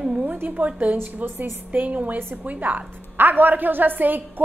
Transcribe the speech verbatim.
É muito importante que vocês tenham esse cuidado. Agora que eu já sei